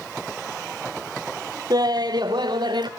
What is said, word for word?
Serio juego de reloj.